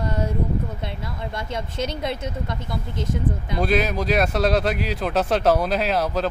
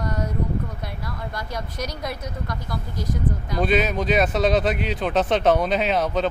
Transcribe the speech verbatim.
Room को करना, और बाकी आप शेयरिंग करते हो तो काफ़ी कॉम्प्लिकेशंस होता है। मुझे मुझे ऐसा लगा था कि ये छोटा सा टाउन है, यहाँ पर